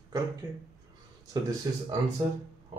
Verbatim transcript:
Correct? So this is answer